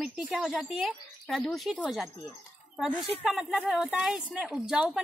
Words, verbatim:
मिट्टी क्या हो जाती है, प्रदूषित हो जाती है। प्रदूषित का मतलब होता है इसमें उपजाऊपन